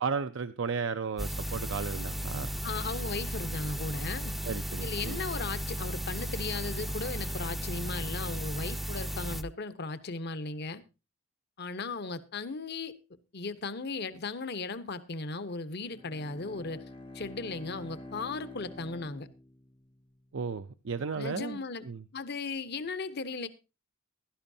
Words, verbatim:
பாடம் நடத்துறதுக்கு துணையா யாரும் சப்போர்ட்டுக்கு ஆள் இருந்தாங்களா? ஆ அவங்க ஒய்ஃப் இருந்தாங்க கூட. சரி, சரி. இதுல என்ன ஒரு ஆச்சு அவருக்கு கண்ணு தெரியாதது கூட எனக்கு ஒரு ஆச்சரியமா இல்ல. அவங்க ஒய்ஃப் கூட இருக்காங்கன்றது கூட எனக்கு ஒரு ஆச்சரியமா இல்லைங்க. ஆனா, அவங்க தங்கி எ தங்கி தங்குன இடம் பார்த்தீங்கன்னா, ஒரு வீடு கிடையாது. ஒரு ஷெட் இல்லைங்க. அவங்க காருக்குள்ள தங்குனாங்க. ஓ! எதனால? நிஜமாலே ம். அது என்னன்னே தெரியல.